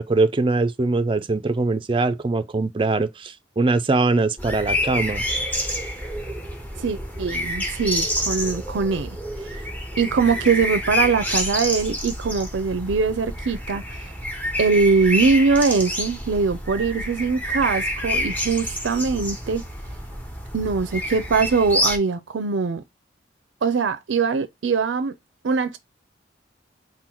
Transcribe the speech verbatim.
Recuerdo que una vez fuimos al centro comercial como a comprar unas sábanas para la cama. Sí, sí, con, con él. Y como que se fue para la casa de él y como pues él vive cerquita, el niño ese le dio por irse sin casco y justamente, no sé qué pasó, había como, o sea, iba, iba una